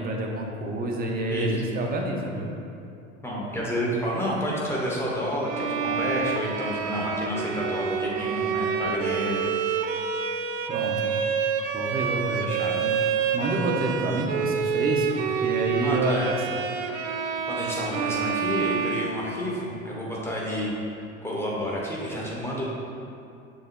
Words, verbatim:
lembra de alguma coisa e aí a gente se Isso. organiza, viu? Pronto, porque às vezes eles falam, não, pode trazer só dólar que a gente converte, ou então, tipo, não, aqui não aceita dólar de nenhum, né? Paga em euro. Pronto. Vou ver, vou ver. Fechado. Manda o roteiro pra mim que você fez, porque aí eu. Manda essa. Quando a gente estava conversando aqui, eu criei um arquivo, eu vou botar ele colaborativo e já te mando